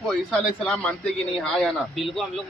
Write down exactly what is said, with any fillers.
ईसा अलैहिस्सलाम मानते कि नहीं, हाँ या ना? बिल्कुल हम लोग